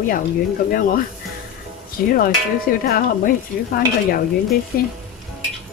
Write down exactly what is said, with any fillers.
好柔軟咁樣，我煮耐少少睇下可唔可以煮翻佢柔軟啲先。